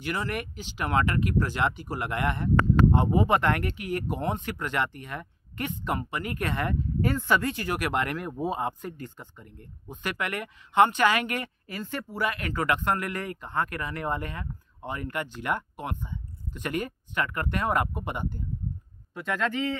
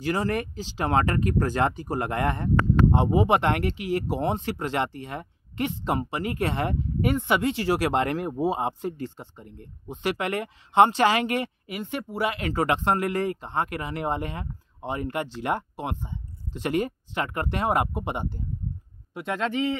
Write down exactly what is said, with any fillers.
जिन्होंने इस टमाटर की प्रजाति को लगाया है, और वो बताएंगे कि ये कौन सी प्रजाति है, किस कंपनी के है, इन सभी चीज़ों के बारे में वो आपसे डिस्कस करेंगे। उससे पहले हम चाहेंगे इनसे पूरा इंट्रोडक्शन ले ले, कहाँ के रहने वाले हैं और इनका ज़िला कौन सा है। तो चलिए स्टार्ट करते हैं और आपको बताते हैं। तो चाचा जी,